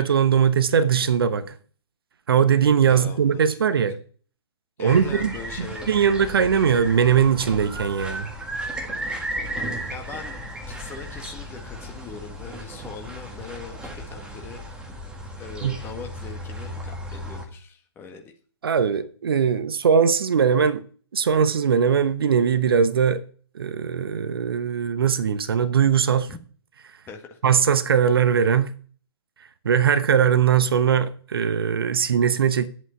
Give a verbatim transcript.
olan domatesler dışında bak. Ha, o dediğin yazlık Ya domates var ya. evet, Onun evet, böyle şeyler tadı yanında oluyor. kaynamıyor menemenin içindeyken yani. Ya ben sana kesinlikle katılıyorum. Böyle soğanlı menemen tüketen biri e, damak zevkini katlediyordur. Öyle değil. Abi e, soğansız menemen soğansız menemen bir nevi biraz da e, nasıl diyeyim sana, duygusal, hassas kararlar veren ve her kararından sonra e, sinesine çek